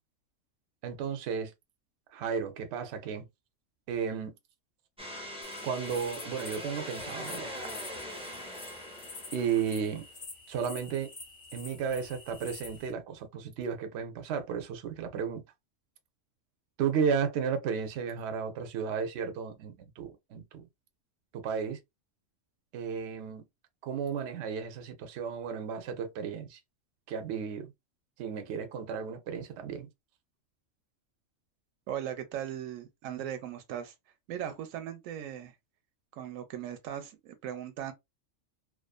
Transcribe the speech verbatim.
Entonces, Jairo, ¿qué pasa? Que em, cuando, bueno, yo tengo pensado viajar y solamente en mi cabeza está presente las cosas positivas que pueden pasar, por eso surge la pregunta. Tú que ya has tenido la experiencia de viajar a otras ciudades, ¿cierto? En, en tu, en tu, tu país, em, ¿cómo manejarías esa situación, bueno, en base a tu experiencia que has vivido? Si me quieres contar alguna experiencia también. Hola, ¿qué tal, André? ¿Cómo estás? Mira, justamente con lo que me estás eh, preguntando.